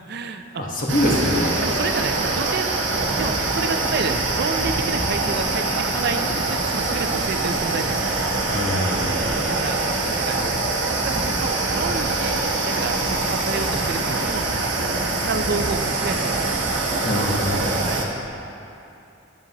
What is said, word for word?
あ、そうですね。でもそれじゃないですか。女性のでもそれが答えじゃないですか。論理的な回答が返ってこないのに対してそれが女性という存在じゃないですか。だから、なんか、なんかその論理が満たされようとしてるときに使う道具を間違えてる。なるほど。